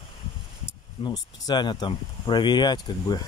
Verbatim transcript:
ну, специально там проверять, как бы,